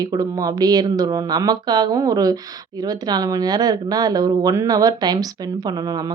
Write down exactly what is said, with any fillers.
குடும்பம் அப்படியே இருந்துரும். நமக்காகவும் ஒரு இருபத்தி நாலு மணி நேரம் இருக்குன்னா, அதில் ஒரு ஒன் ஹவர் டைம் ஸ்பெண்ட் பண்ணணும் நமக்கு.